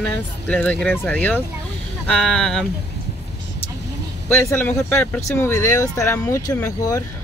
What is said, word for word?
Le doy gracias a Dios. Uh, pues a lo mejor para el próximo video estará mucho mejor.